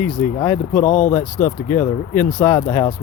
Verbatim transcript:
easy. I had to put all that stuff together inside the house.